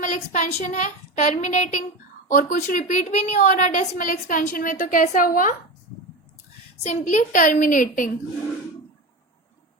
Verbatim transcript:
Decimal expansion है, terminating, और कुछ रिपीट भी नहीं हो रहा डेसिमल एक्सपेंशन में, तो कैसा हुआ, सिंपली टर्मिनेटिंग।